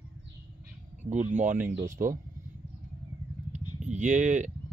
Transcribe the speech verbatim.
good morning दोस्तों, ये